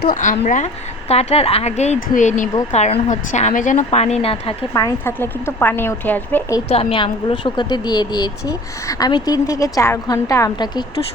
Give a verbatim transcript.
তো আমরা কাটার আগেই ধুয়ে নিব, কারণ হচ্ছে আমে যেন পানি না থাকে, পানি থাকলে কিন্তু পানি উঠে আসবে। এই তো আমি আমগুলো শুকোতে দিয়ে দিয়েছি। আমি তিন থেকে চার ঘন্টা আমটাকে একটু